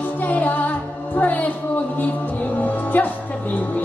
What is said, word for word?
Stay, I pray for him just to be with